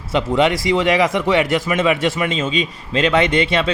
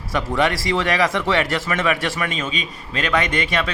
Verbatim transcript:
Sir पूरा receive हो जाएगा सर, कोई एडजस्टमेंट एडजस्टमेंट नहीं होगी मेरे भाई। देख यहाँ पे